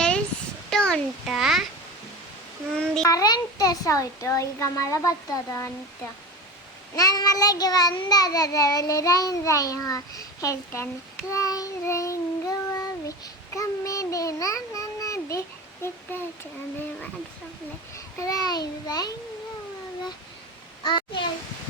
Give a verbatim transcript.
ಉಂಟಾ ಕರೆಂಟ್ ಸಹ ಹೋಯ್ತು. ಈಗ ಮಳೆ ಬರ್ತದ ಅಂತ ನಾನು ಮಳೆಗೆ ಬಂದಾದಲ್ಲಿ ರೈನ್ ರೈನ್ ಹೇಳ್ತೇನೆ. ರೈನ್ ರೈನ್ ಗೋವಿ ಕಮ್ಮಿದೆ ನನ್ನದೇ ರೈನ್ ರೈನ್